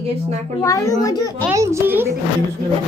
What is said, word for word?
guess ना कर Y मुझे एलजी